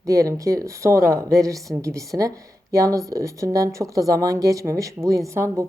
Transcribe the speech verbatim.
diyelim ki sonra verirsin gibisine. Yalnız üstünden çok da zaman geçmemiş. Bu insan bu